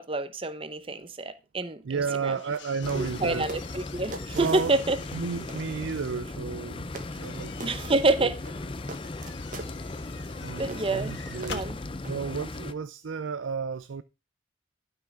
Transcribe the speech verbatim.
upload so many things uh, in Instagram. Yeah, I, I know you Quite do. honestly. Well, me, me either. So But yeah, um, well, what's what's the uh social